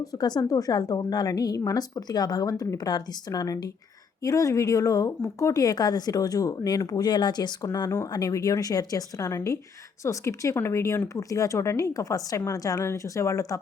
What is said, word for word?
సుఖ సంతోషాలతో ఉండాలని మనస్ఫూర్తిగా భగవంతుడిని ప్రార్థిస్తున్నానండి. ఈరోజు వీడియోలో ముక్కోటి ఏకాదశి రోజు నేను పూజ ఎలా చేసుకున్నాను అనే వీడియోని షేర్ చేస్తున్నానండి. సో స్కిప్ చేయకుండా వీడియోని పూర్తిగా చూడండి. ఇంకా ఫస్ట్ టైం మన ఛానల్ని చూసేవాళ్ళు తప్ప